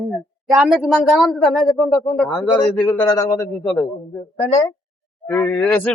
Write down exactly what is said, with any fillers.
আমি তোমার জানান তো না যে কোনটা কোনটা আন্দাজ এই দিকে তারা আমাদের ভিতরে তাহলে